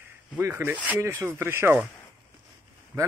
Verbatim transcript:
Выехали, и у них все затрещало.